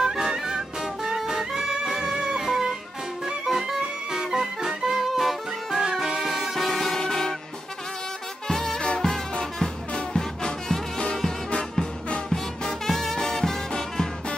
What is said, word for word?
(no speech)